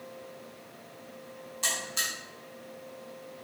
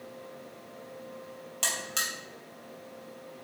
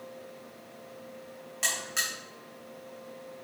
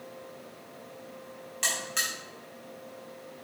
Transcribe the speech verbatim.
(no speech)